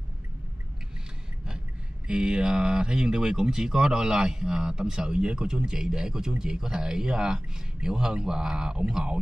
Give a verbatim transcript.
Thì uh, Thái Dương ti vi cũng chỉ có đôi lời uh, tâm sự với cô chú anh chị để cô chú anh chị có thể uh, hiểu hơn và ủng hộ